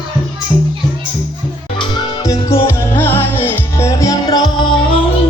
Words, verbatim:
จึงกู้เงินให้ไปเรียนร้อง